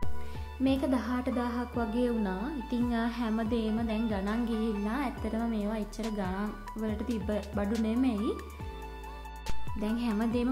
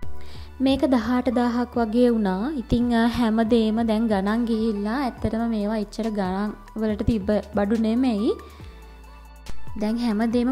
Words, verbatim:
මේක දහඅට දාහක් වගේ වුණා. ඉතින් හැමදේම දැන් ගණන් ගිහිල්ලා ඇත්තටම මේවා එච්චර ගණන් වලට තිබ්බ බඩු නෙමෙයි. දැන් හැමදේම